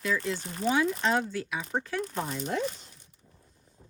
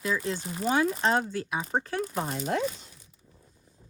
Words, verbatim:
There is one of the African violet.